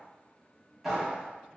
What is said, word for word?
(no speech)